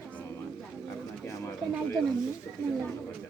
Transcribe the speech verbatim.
আপনাকে আমার